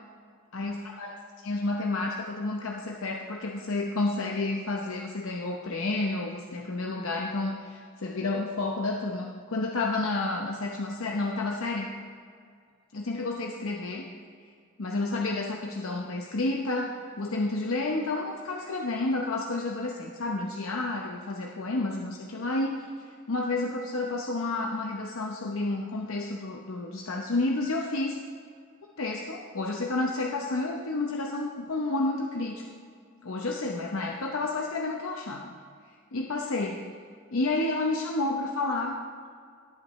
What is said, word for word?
Aí os trabalhos que tinham de matemática, todo mundo quer você perto porque você consegue fazer, você ganhou o prêmio, ou você tem o primeiro lugar, então você vira o foco da turma. Quando eu estava na, na sétima série, na oitava série, eu sempre gostei de escrever, mas eu não sabia dessa aptidão da escrita, gostei muito de ler, então eu ficava escrevendo aquelas coisas de adolescente, sabe? No diário, fazia poemas e não sei o que lá, e uma vez a professora passou uma, uma redação sobre um contexto do, do- dos Estados Unidos e eu fiz um texto. Hoje eu sei que é uma dissertação, eu fiz uma dissertação com um humor muito crítico. Hoje eu sei, mas na época eu estava só escrevendo o que eu achava. E passei. E aí ela me chamou para falar.